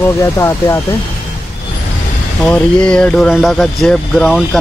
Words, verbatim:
हो गया था आते आते। और ये है डोरंडा का जेब ग्राउंड का